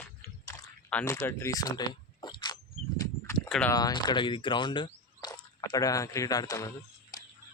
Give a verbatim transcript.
అన్ని ఇక్కడ ట్రీస్ ఉంటాయి. ఇక్కడ ఇక్కడ ఇది గ్రౌండ్, అక్కడ క్రికెట్ ఆడుతున్నారు.